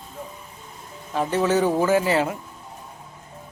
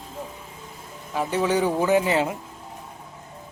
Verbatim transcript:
അടിപൊളി ഒരു ഊണ് തന്നെയാണ്.